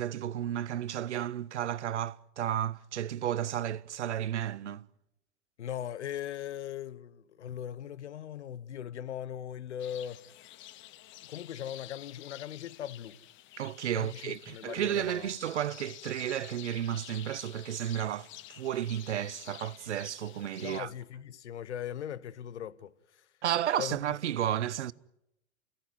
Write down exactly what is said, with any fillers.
tipo con una camicia bianca, la cravatta, cioè tipo da sala- salaryman. No, eh, allora come lo chiamavano? Oddio, lo chiamavano il... Comunque c'aveva una, camic- una camicetta blu. Ok, ok. Mi pare che Credo di aver chiamava... visto qualche trailer che mi è rimasto impresso perché sembrava fuori di testa, pazzesco come No, idea. sì, fighissimo, cioè a me mi è piaciuto troppo. Ah, però Poi sembra figo, nel senso.